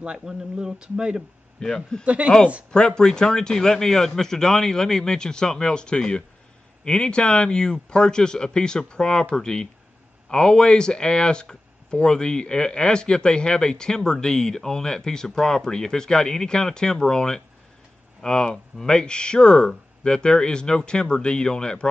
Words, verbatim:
like one of them little tomato yeah. things. Oh, Prep for Eternity. Let me, uh, Mister Donnie, let me mention something else to you. Anytime you purchase a piece of property, always ask for the uh, ask if they have a timber deed on that piece of property. If it's got any kind of timber on it, uh, make sure that there is no timber deed on that property.